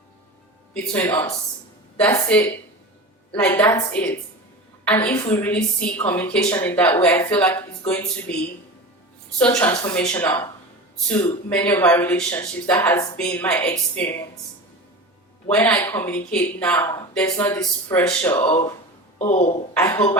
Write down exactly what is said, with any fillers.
between us. That's it. Like, that's it. And if we really see communication in that way, I feel like it's going to be so transformational to many of our relationships. That has been my experience. When I communicate now, there's not this pressure of, oh, I hope